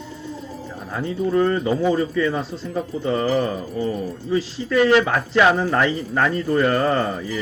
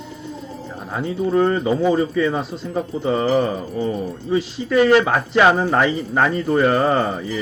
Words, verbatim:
자, 난이도를 너무 어렵게 해놨어. 생각보다 어, 이거 시대에 맞지 않은 나이, 난이도야. 예.